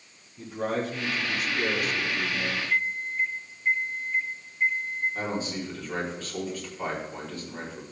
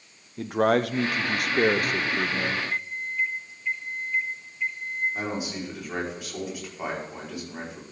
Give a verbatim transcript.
It drives me to despair, said Goodman. I don't see if it is right for soldiers to fight while it isn't right for